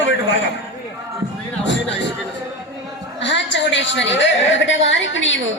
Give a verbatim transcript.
మహాచౌడేశ్వరి ఒకట వారికి నీవు